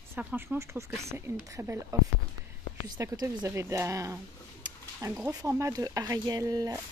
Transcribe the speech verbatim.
Ça franchement je trouve que c'est une très belle offre. Juste à côté vous avez un, un gros format de Ariel